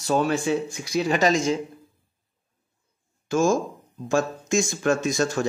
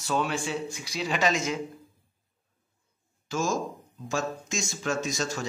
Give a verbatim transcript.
सौ में से अड़सठ घटा लीजिए तो बत्तीस प्रतिशत हो